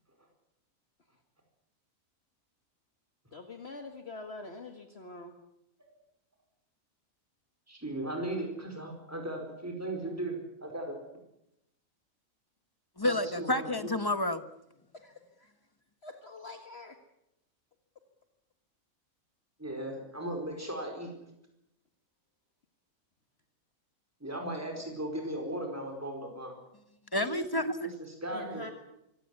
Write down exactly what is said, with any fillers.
Don't be mad if you got a lot of energy tomorrow. Shoot, I need it because I, I got a few things to do. I got to. I feel like a crackhead tomorrow. I don't like her. Yeah, I'm going to make sure I eat. Yeah, I might actually go get me a watermelon bowl of mine. Every time. It's this guy here.